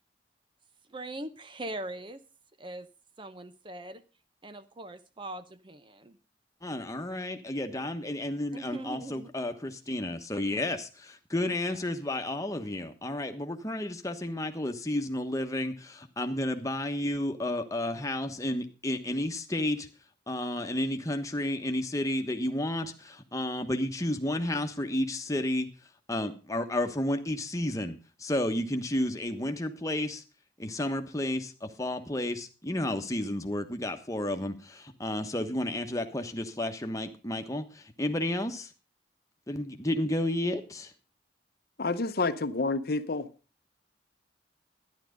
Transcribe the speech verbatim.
Spring Paris, as someone said, and of course, fall Japan. All right. Yeah, Don, and, and then um, also uh, Christina. So, yes, good answers by all of you. All right. What we're currently discussing, Michael, is seasonal living. I'm going to buy you a, a house in, in any state, uh, in any country, any city that you want, uh, but you choose one house for each city, um, or, or for one each season. So you can choose a winter place, a summer place, a fall place. You know how the seasons work. We got four of them. Uh, so if you want to answer that question, just flash your mic, Michael. Anybody else that didn't go yet? I just like to warn people